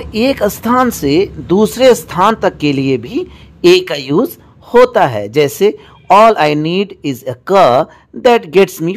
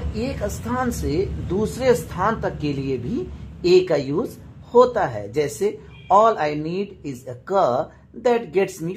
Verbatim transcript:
एक स्थान से दूसरे स्थान तक के लिए भी ए का यूज होता है, जैसे all I need is a car that gets me